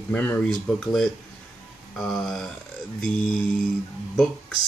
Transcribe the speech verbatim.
memories booklet. Uh, the books